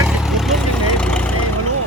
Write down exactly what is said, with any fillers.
ลูกนึงยังไงให้มาลูก